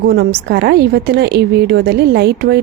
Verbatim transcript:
ನಮಸ್ಕಾರ. ಇವತ್ತಿನ ಈ ವಿಡಿಯೋದಲ್ಲಿ ಲೈಟ್ ವೈಟ್